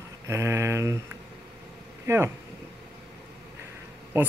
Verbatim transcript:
And yeah.